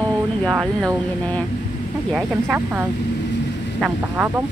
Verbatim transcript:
Nó gò lên luồng vậy nè, nó dễ chăm sóc hơn. Đồng cỏ bón